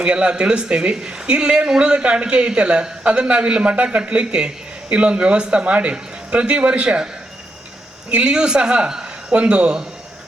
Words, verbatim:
ಎಲ್ಲ ತಿಳಿಸ್ತೇವಿ. ಇಲ್ಲೇನು ಉಳಿದ ಕಾಣಿಕೆ ಐತಲ್ಲ ಅದನ್ನ ನಾವಿಲ್ಲಿ ಮಠ ಕಟ್ಟಲಿಕ್ಕೆ ಇಲ್ಲೊಂದು ವ್ಯವಸ್ಥೆ ಮಾಡಿ ಪ್ರತಿ ವರ್ಷ ಇಲ್ಲಿಯೂ ಸಹ ಒಂದು